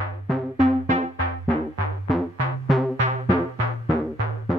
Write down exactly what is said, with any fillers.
(no speech)